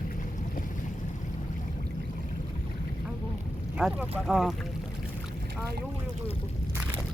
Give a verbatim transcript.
아이고. 아, 어. 아, 요거 요거 요거.